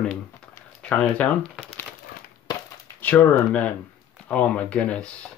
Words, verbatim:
Chinatown. Children and men. Oh my goodness.